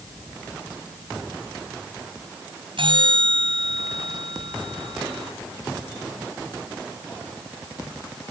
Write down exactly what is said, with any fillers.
(no speech)